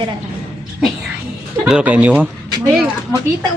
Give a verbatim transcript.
Dito kayo niyo ha? Makita